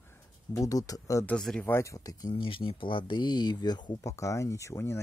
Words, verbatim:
будут дозревать вот эти нижние плоды, и вверху пока ничего не